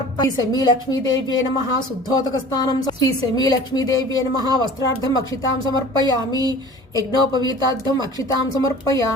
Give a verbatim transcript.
Shri semi లక్ష్మీదేవ్యై నమః శుద్ధోదక స్నానం Shri semi లక్ష్మీదేవ్యై నమః వస్త్రార్థం అక్షితాం సమర్పయామి యజ్ఞోపవీతార్థం అక్షితాం సమర్పయామి